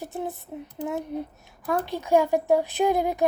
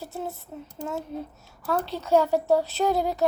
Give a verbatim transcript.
Hangi kıyafetler? Şöyle bir kıyafet.